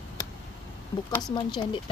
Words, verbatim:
bekas manca yang